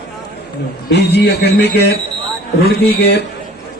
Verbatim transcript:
बीजी academy के रुड़की के